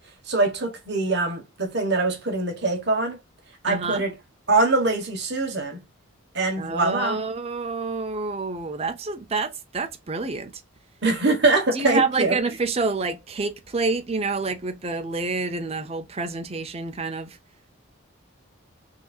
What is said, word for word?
So I took the um, the thing that I was putting the cake on, I uh-huh. put it on the Lazy Susan, and voila. Oh, that's that's that's brilliant. Do you have like you. an official like cake plate, you know, like with the lid and the whole presentation kind of?